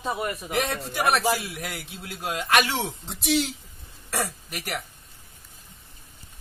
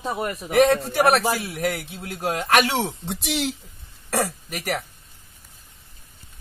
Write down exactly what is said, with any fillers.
কথা কৈ আছো এ ফুটাব লাগিছিল হে কি বুলি কয় আলু গুটি দেইতা